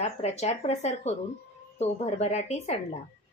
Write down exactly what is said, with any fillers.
प्रचार प्रसार करून तो भरभराटीस आणला.